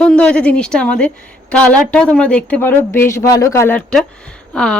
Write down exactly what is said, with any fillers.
পছন্দ হয়েছে জিনিসটা আমাদের। কালারটাও তোমরা দেখতে পারো, বেশ ভালো কালারটা।